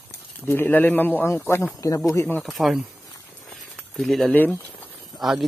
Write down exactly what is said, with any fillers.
Dili lalim mo ang ano, kinabuhi mga ka-farm. Dili lalim, agi